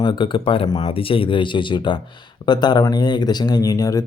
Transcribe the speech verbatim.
നമുക്കൊക്കെ പരമാവധി ചെയ്ത് കഴിച്ച് വെച്ചു കേട്ടോ. അപ്പോൾ തറവണി ഏകദേശം കഴിഞ്ഞ് കഴിഞ്ഞാൽ ഒരു